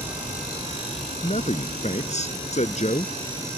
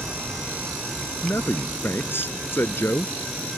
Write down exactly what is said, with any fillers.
Nothing, thanks, said Joe.